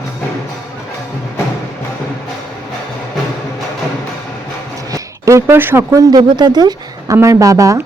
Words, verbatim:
এরপর সকল দেবতাদের আমার বাবা